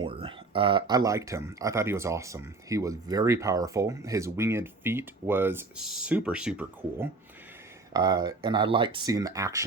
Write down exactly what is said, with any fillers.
Uh, I liked him. I thought he was awesome. He was very powerful. His winged feet was super, super cool. Uh, and I liked seeing the action